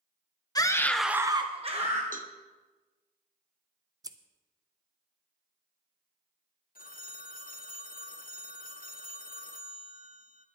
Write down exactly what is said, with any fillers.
(no speech)